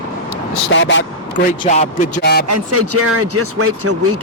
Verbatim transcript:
Staubach, great job, good job. And say, Jared, just wait till we